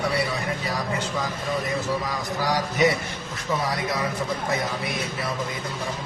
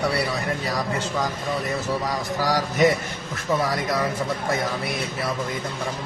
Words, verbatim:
तवेनो हिरण्याभ्यश्वान्तरो देवसोमावस्त्रार्थे पुष्पमालिकान् समर्पयामि यज्ञोपवीतं परमं